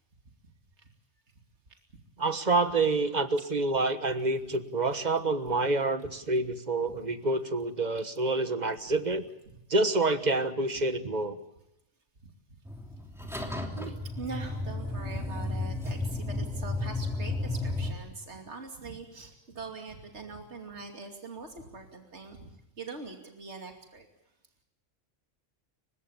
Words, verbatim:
I'm starting uh, to feel like I need to brush up on my art history before we go to the surrealism exhibit, just so I can appreciate it more. No, don't worry about it. The exhibit itself has great descriptions, and honestly, going it with an open mind is the most important thing. You don't need to be an expert.